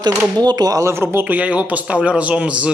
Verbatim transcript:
в роботу, але в роботу я його поставлю разом з